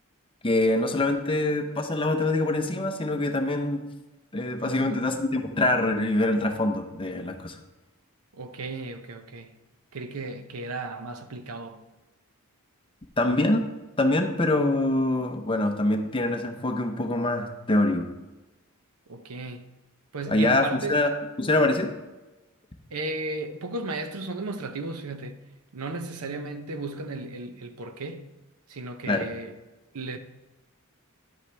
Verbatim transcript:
que no solamente pasan la matemática por encima, sino que también eh, básicamente te hacen demostrar y ver el trasfondo de las cosas. Ok, ok, ok. Creí que, que era más aplicado. También, también, pero bueno, también tienen ese enfoque un poco más teórico. Ok. Pues en mi Allá parte, funciona, funciona parecido. eh, pocos maestros son demostrativos, fíjate. No necesariamente buscan el, el, el por qué, sino Claro. que le